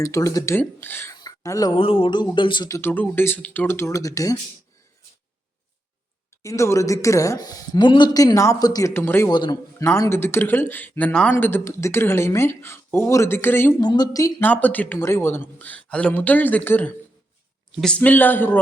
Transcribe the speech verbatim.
தொழுதுட்டு நல்ல ஒழுவோடு உடல் சுத்தத்தோடு உடை சுத்தத்தோடு தொழுதுட்டு இந்த ஒரு திக்கரை முந்நூற்றி நாற்பத்தி எட்டு முறை ஓதணும். நான்கு திக்கர்கள். இந்த நான்கு திப் திக்கர்களையுமே ஒவ்வொரு திக்கரையும் முந்நூற்றி நாற்பத்தி எட்டு முறை ஓதணும். அதில் முதல் திக்கர் பிஸ்மில்லாஹிர்